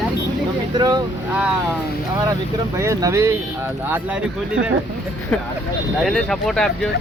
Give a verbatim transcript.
તો મિત્રો આ અમારા વિક્રમભાઈએ નવી હાથ લારી ખોલી છે, એને સપોર્ટ આપજો.